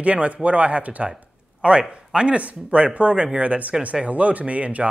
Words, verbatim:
Begin with, what do I have to type? All right, I'm going to write a program here that's going to say hello to me in Java.